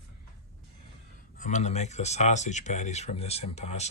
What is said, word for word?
I'm going to make the sausage patties from this Impossible.